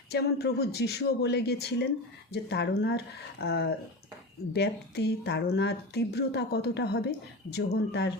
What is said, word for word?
যেমন প্রভু যিশুও বলে গেছিলেন যে তাড়নার ব্যাপ্তি, তাড়নার তীব্রতা কতটা হবে, যখন তার